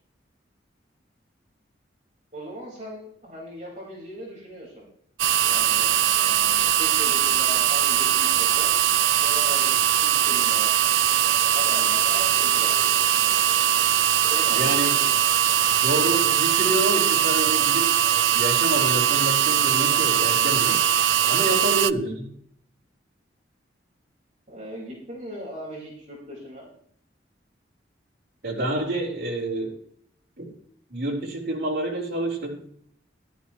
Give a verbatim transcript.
O zaman sen hani yapabileceğini düşünüyorsun. Yani Türkiye'deki herhangi bir şirkete ya da ülkeyle adamlar başvuracak. Öyle mi? Yani doğru düşünüyorum ama şu parayla gidip yaşamadan yaşamak çok üzüntü yok. Erken mi? Ama yapabilirim. Ee, gittin mi abi hiç yurt dışına? Ya daha önce e, yurt dışı firmalarıyla çalıştım.